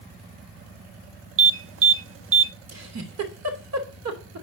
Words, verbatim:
(no speech)